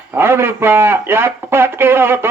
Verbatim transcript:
ಹೌದ್ರಿಪ್ಪ ಯಾಕೆ ಪಾತ್ಕೆ ಇರೋದು